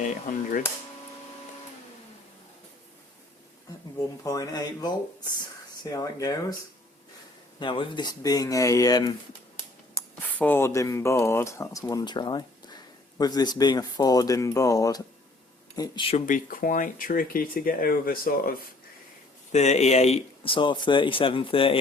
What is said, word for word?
eight hundred. one point eight volts. See how it goes. Now with this being a um, four DIMM board, that's one try. With this being a four DIMM board, it should be quite tricky to get over sort of thirty-eight, sort of thirty-seven, thirty-eight.